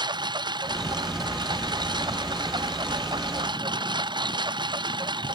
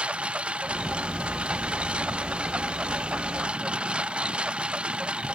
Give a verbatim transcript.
(no speech)